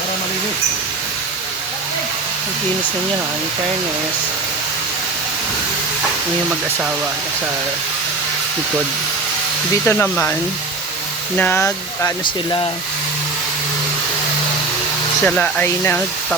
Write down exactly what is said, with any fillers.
para malinis. Naglinis na niya, ha, in fairness. Yung mag-asawa sa likod. Dito naman nag ano sila sila ay nag